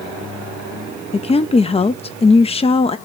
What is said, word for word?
It can't be helped, and you shall